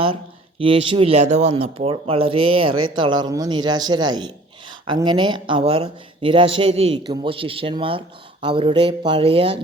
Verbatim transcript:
യേശുവില്ലാതെ വന്നപ്പോൾ വളരെയേറെ തളർന്നു നിരാശരായി. അങ്ങനെ അവർ നിരാശരായിരിക്കുമ്പോൾ ശിഷ്യന്മാർ അവരുടെ പഴയ